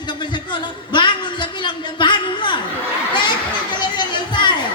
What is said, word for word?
Sampai sekolah bangun, saya bilang dia bangun lah.